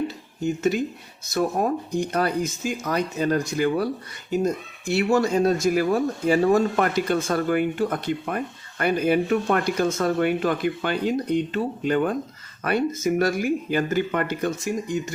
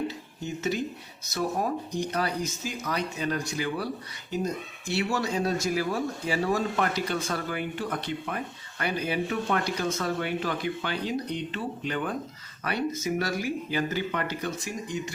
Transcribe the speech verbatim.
E three, so on. E I is the ith energy level. In E one energy level, N one particles are going to occupy and N two particles are going to occupy in E two level, and similarly N three particles in E three